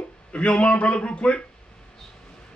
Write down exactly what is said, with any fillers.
If you don't mind, brother, real quick.